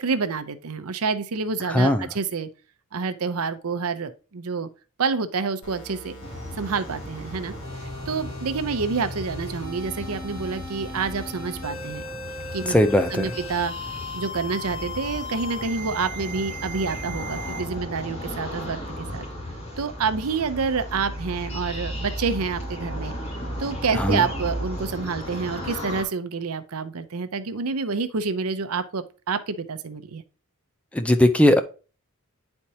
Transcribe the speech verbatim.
सक्रिय बना देते हैं और शायद इसीलिए वो ज़्यादा हाँ। अच्छे से हर त्योहार को, हर जो पल होता है उसको अच्छे से सँभाल पाते हैं, है ना? तो देखिए मैं ये भी आपसे जानना चाहूँगी जैसा कि आपने बोला कि आज आप समझ पाते हैं कि सही मतलब उस बात है। समय पिता जो करना चाहते थे, कहीं न कहीं वो आप में भी अभी आता होगा क्योंकि ज़िम्मेदारियों के साथ और वक़्त के साथ। तो अभी अगर आप हैं और बच्चे हैं आपके घर में, तो कैसे हाँ। आप उनको सँभालते हैं और किस तरह से उनके लिए आप काम करते हैं ताकि उन्हें भी वही खुशी मिले जो आपको अप आपके पिता से मिली है? जी देखिए